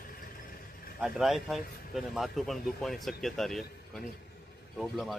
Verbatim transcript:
આ ડ્રાય થાય તો એને માથું પણ દુખવાની શક્યતા રહે, ઘણી પ્રોબ્લેમ આવે.